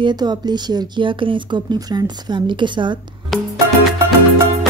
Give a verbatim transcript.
ये तो आप प्लीज़ शेयर किया करें इसको अपनी फ्रेंड्स फैमिली के साथ।